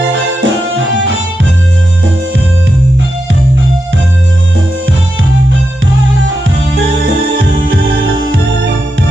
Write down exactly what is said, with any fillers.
(no speech)